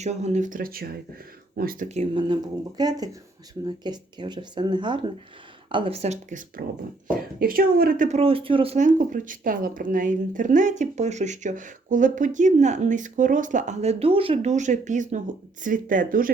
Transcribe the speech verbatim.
Нічого не втрачаю. Ось такий в мене був букетик. Ось воно якесь таке вже все негарне, але все ж таки спробую. Якщо говорити про ось цю рослинку, прочитала про неї в інтернеті, пишу, що кулеподібна, низькоросла, але дуже-дуже пізно цвіте, дуже